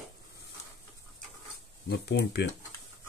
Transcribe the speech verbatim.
на помпе